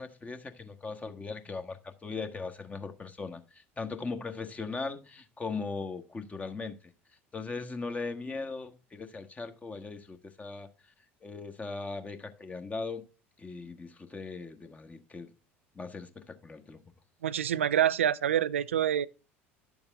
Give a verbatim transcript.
una experiencia que nunca vas a olvidar y que va a marcar tu vida y te va a hacer mejor persona, tanto como profesional como culturalmente. Entonces, no le dé miedo, tírese al charco, vaya, disfrute esa, esa beca que le han dado y disfrute de, de Madrid, que va a ser espectacular, te lo juro. Muchísimas gracias, Javier. De hecho, eh,